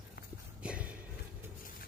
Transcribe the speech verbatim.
(no speech)